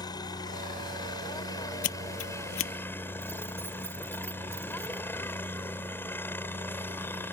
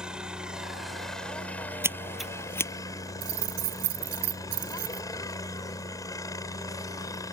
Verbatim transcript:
(no speech)